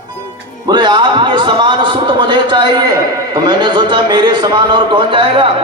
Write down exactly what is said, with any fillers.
बोले आपके समान सुत मुझे चाहिए। तो मैंने सोचा मेरे समान और कौन जाएगा।